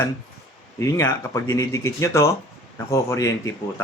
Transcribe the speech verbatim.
Yun nga, kapag dinidikit nyo to, nakukuryente po tayo.